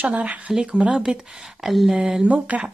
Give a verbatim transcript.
شاء الله راح اخليكم رابط الموقع